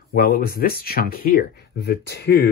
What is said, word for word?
Well, it was this chunk here, the two